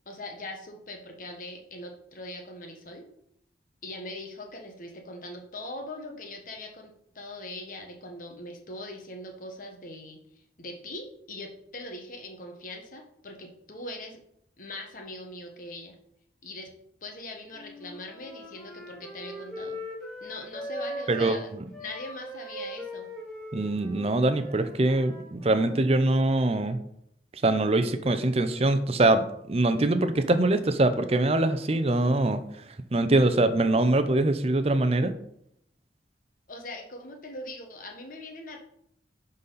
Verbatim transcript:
O sea, ya supe porque hablé el otro día con Marisol y ella me dijo que le estuviste contando todo lo que yo te había contado de ella, de cuando me estuvo diciendo cosas de, de ti y yo te lo dije en confianza porque tú eres más amigo mío que ella. Y después ella vino a reclamarme diciendo que por qué te había contado. No, no se vale, o Pero sea, nadie más sabía eso. mm, no, Dani, pero es que realmente yo no, o sea, no lo hice con esa intención. O sea, no entiendo por qué estás molesta. O sea, ¿por qué me hablas así? No, no entiendo. O sea, ¿me- ¿no me lo podías decir de otra manera? O sea, ¿cómo te lo digo? A mí me vienen a